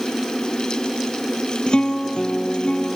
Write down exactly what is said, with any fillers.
(no speech)